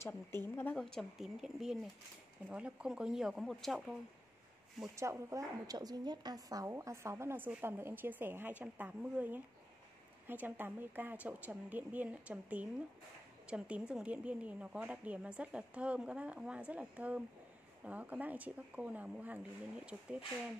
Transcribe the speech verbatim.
trầm tím các bác ơi, trầm tím Điện Biên này. Phải nói là không có nhiều, có một chậu thôi. Một chậu thôi các bác, một chậu duy nhất A sáu. A sáu bắt đầu sưu tầm được em chia sẻ hai trăm tám mươi nhé. hai trăm tám mươi k chậu trầm Điện Biên, trầm tím. Trầm tím rừng Điện Biên thì nó có đặc điểm là rất là thơm các bác ạ, hoa rất là thơm. Đó, các bác anh chị các cô nào mua hàng thì liên hệ trực tiếp cho em.